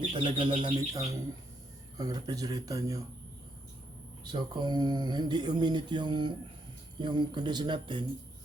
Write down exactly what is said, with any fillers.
Hindi talaga lalamig ang, ang refrigerator nyo. So kung hindi uminit yung, yung condition natin,